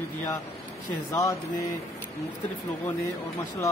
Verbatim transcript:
दिया शहजाद ने, मुख्तलिफ लोगों ने और माशाल्लाह